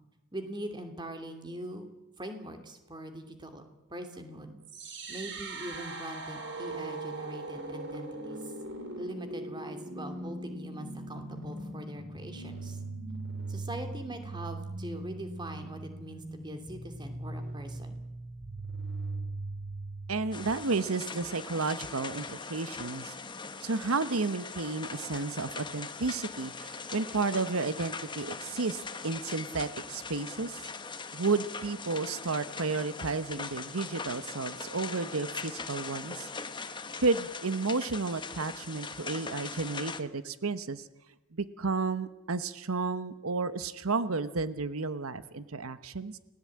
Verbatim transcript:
We'd need entirely new frameworks for digital personhood, maybe even granting A I generated identities limited rights while holding humans accountable for their creations. Society might have to redefine what it means to be a citizen or a person. And that raises the psychological implications. So, how do you maintain a sense of authenticity when part of your identity exists in synthetic spaces? Would people start prioritizing their digital selves over their physical ones? Could emotional attachment to A I generated experiences become as strong or stronger than the real life interactions?